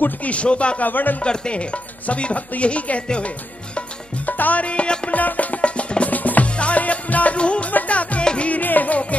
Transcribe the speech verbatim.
कुट की शोभा का वर्णन करते हैं सभी भक्त यही कहते हुए, तारे अपना तारे अपना रूप ढाके हीरे हो के